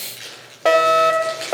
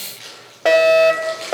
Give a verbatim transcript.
(no speech)